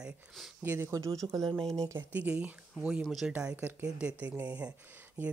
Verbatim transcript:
है। ये देखो जो जो कलर मैं इन्हें कहती गई वो ये मुझे डाई करके देते गए हैं। ये